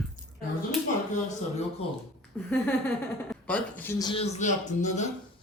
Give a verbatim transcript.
Gördünüz mü arkadaşlar? Yok oldu. Bak ikinci hızlı yaptın. Neden?